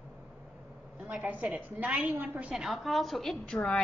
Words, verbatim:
And like I said, it's ninety-one percent alcohol, so it dries.